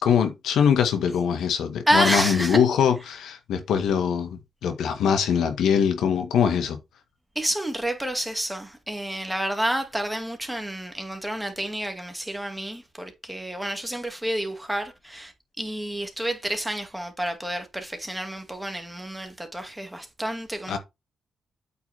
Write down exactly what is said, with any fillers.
¿Cómo? Yo nunca supe cómo es eso. de- ¿Vos armás un dibujo, después lo, lo plasmás en la piel? ¿Cómo, cómo es eso? Es un reproceso. Eh, la verdad, tardé mucho en encontrar una técnica que me sirva a mí, porque, bueno, yo siempre fui a dibujar y estuve tres años como para poder perfeccionarme un poco en el mundo del tatuaje. Es bastante complicado. Ah,